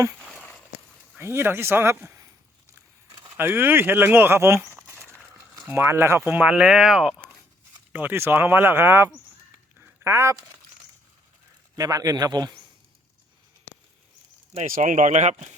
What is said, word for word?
นี่ดอกที่สองครับเอ้ยเห็นละโง่ครับผมมันแล้วครับผมมันแล้วดอกที่สองเข้ามาแล้วครับครับแม่บ้านอื่นครับผมได้สองดอกแล้วครับ